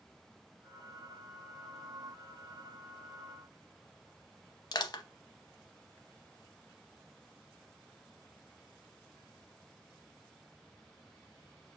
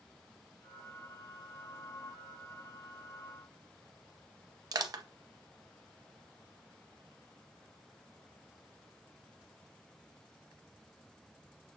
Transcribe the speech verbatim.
(no speech)